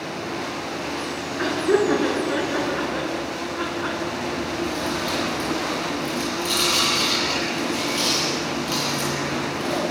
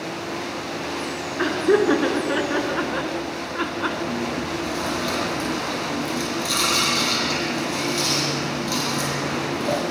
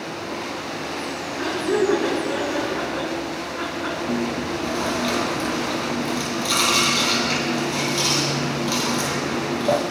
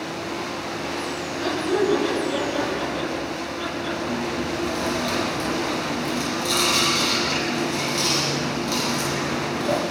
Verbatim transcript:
(no speech)